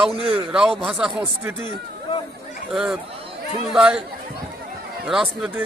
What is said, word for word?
गावनि राव भाषा संस्कृति थुनलाइ राजनीतिक